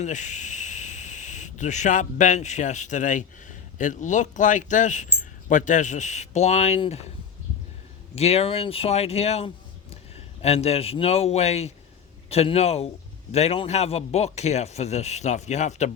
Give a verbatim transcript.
The, sh the shop bench yesterday, it looked like this, but there's a splined gear inside here, and there's no way to know. They don't have a book here for this stuff. You have to